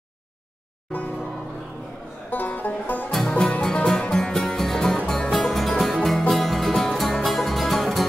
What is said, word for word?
(no speech)